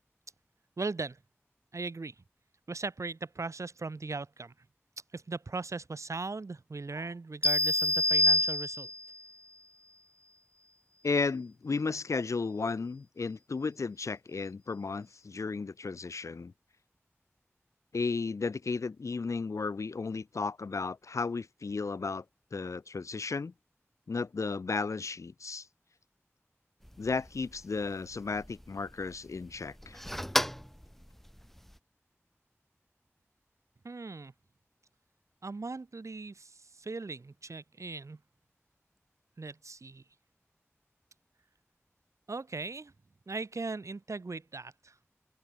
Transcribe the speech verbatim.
Well done. I agree. We separate the process from the outcome. If the process was sound, we learned regardless of the financial result. And we must schedule one intuitive check in per month during the transition, a dedicated evening where we only talk about how we feel about the transition, not the balance sheets. That keeps the somatic markers in check. Hmm. A monthly filling check in. Let's see. Okay, I can integrate that.